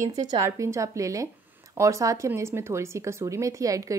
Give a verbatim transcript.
तीन से चार पिंच आप ले लें और साथ ही हमने इसमें थोड़ी सी कसूरी मेथी ऐड कर